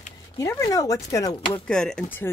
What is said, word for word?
You never know what's going to look good until